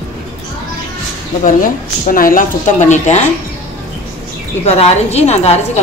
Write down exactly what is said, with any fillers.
இந்த பாருங்கள் இப்போ நான் எல்லாம் சுத்தம் பண்ணிட்டேன். இப்போ அதை அரிஞ்சு நான் அந்த அரிசி